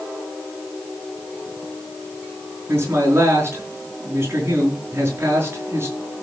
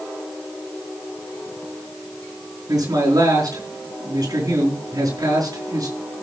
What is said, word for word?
Since my last, Mister Hume has passed his